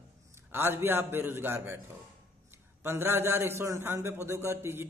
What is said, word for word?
आज भी आप बेरोजगार बैठे हो। पंद्रह हजार एक सौ अंठानवे पदों का टीजीटी